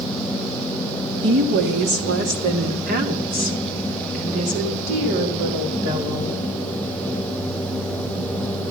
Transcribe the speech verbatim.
He weighs less than an ounce and is a dear little fellow.